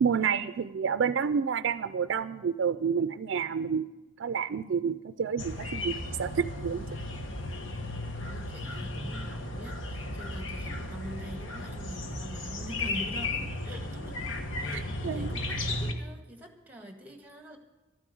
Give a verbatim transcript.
Mùa này thì ở bên đó đang là mùa đông, thì thường mình ở nhà mình có làm gì, mình có chơi gì, có gì sở thích gì không chị? Chị thích trời tiết cho nó